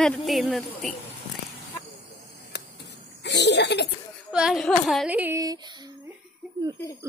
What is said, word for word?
നിർത്തി നിർത്തി വടവാളി